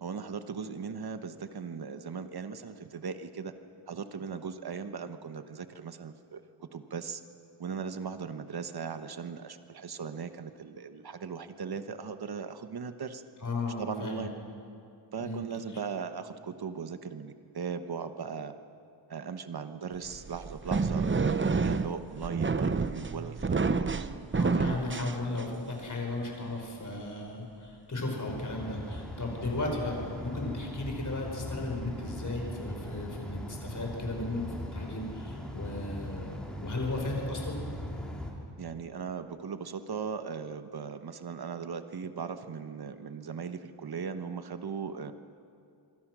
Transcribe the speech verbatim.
هو أنا حضرت جزء منها بس ده كان زمان يعني مثلا في ابتدائي كده. حضرت منها جزء أيام بقى ما كنا بنذاكر مثلا في في كتب بس. وإن أنا لازم أحضر المدرسة علشان أشوف الحصة لأن هي كانت ال- الحاجة الوحيدة اللي أقدر أخد منها الدرس. مش اه، طبعا أونلاين. فاهم. فكنت مم. لازم بقى أخد كتب وأذاكر من الكتاب وأقعد بقى أمشي مع المدرس لحظة بلحظة اللي هو أونلاين ولا ولا الكمبيوتر. اه، فاهم، عندك حق كمان لو فاتتك حاجة مش هتعرف آه، تشوفها والكلام ده. طب دلوقتي بقى ممكن تحكي لي كده بقى بتستخدم النت ازاي في في في انك تستفاد كده منه في التعليم، و- وهل هو فادك اصلا؟ يعني انا بكل بساطه آه، ب- مثلا انا دلوقتي بعرف من من زمايلي في الكليه ان هم خدوا